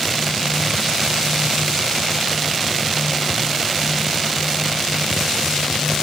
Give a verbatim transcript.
(no speech)